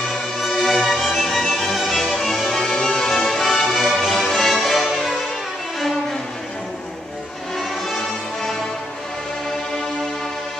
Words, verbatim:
(no speech)